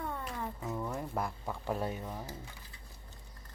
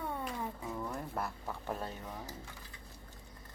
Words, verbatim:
Oh, backpack pala yun.